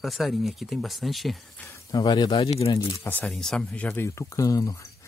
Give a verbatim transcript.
passarinho. Aqui tem bastante, uma variedade grande de passarinho, sabe? Já veio tucano,